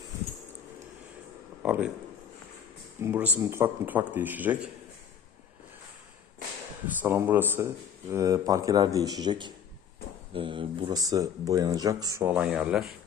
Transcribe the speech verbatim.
Abi burası mutfak mutfak değişecek. Salon burası. E, parkeler değişecek. E, burası boyanacak. Su alan yerler.